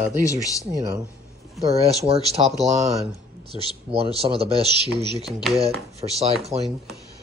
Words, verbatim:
Uh, these are, you know, they're S-Works top of the line. They're one of some of the best shoes you can get for cycling.